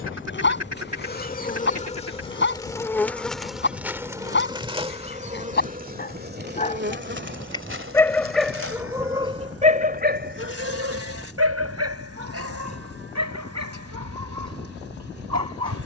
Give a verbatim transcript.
(no speech)